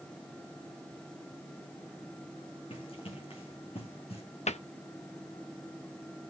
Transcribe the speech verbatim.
(no speech)